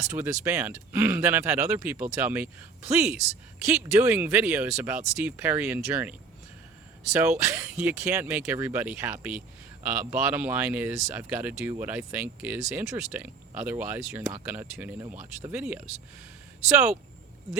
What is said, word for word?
with this band. Then I've had other people tell me, please keep doing videos about Steve Perry and Journey. So you can't make everybody happy. Uh, bottom line is I've got to do what I think is interesting. Otherwise, you're not going to tune in and watch the videos. So